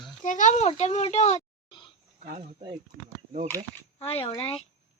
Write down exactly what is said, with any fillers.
ते का मोठे मोठे होते काय होता एक लोग है हाँ एवढा है